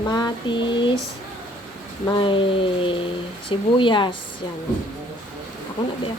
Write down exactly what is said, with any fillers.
Matis, may sibuyas. Yan. Ako na, Bea.